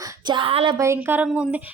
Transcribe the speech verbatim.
చాలా భయంకరంగా ఉంది.